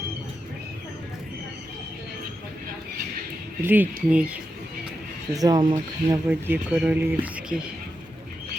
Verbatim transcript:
Літній замок на воді королівський.